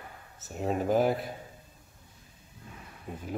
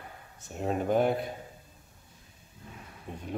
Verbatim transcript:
So here in the back, we have a